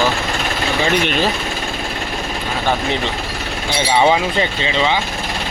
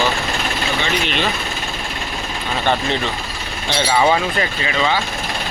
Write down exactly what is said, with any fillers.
ગાડી દેજો અને કાઢી લીધું. હવે આવવાનું છે ખેડવા